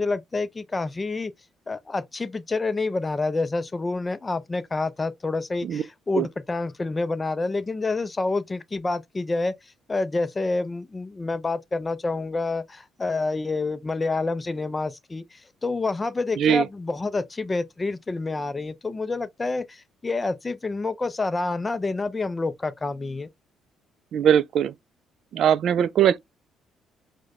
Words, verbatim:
मुझे लगता है कि काफ़ी अ, अच्छी पिक्चरें नहीं बना रहा है, जैसा शुरू में आपने कहा था थोड़ा-सा ही बिल्कुल। ऊट-पटांग फ़िल्में बना रहा है। लेकिन जैसे साउथ हिट की बात की जाए अ, जैसे उम उम, मैं बात करना चाहूँगा अ, ये मलयालम सिनेमाज़ की, तो वहाँ पे देखिए आप जी। बहुत अच्छी बेहतरीन फ़िल्में आ रही हैं। तो मुझे लगता है कि ऐसी फ़िल्मों को सराहना देना भी हम लोग का काम ही है। बिल्कुल, आपने बिल्कुल अ